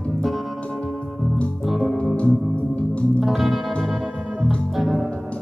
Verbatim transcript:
(no speech)